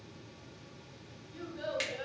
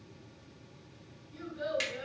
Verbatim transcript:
You go, go.